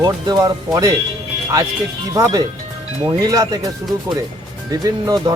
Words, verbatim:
vote দেওয়ার পরে আজকে কিভাবে মহিলা থেকে শুরু করে বিভিন্ন